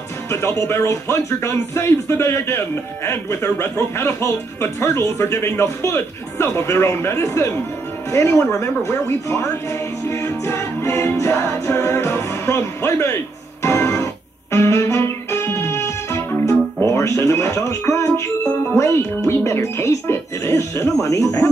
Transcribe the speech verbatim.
The double-barreled plunger gun saves the day again. And with their retro catapult, the turtles are giving the foot some of their own medicine. Anyone remember where we parked? Ninja Turtles. From Playmates. More Cinnamon Toast Crunch. Wait, we better taste it. It is cinnamony.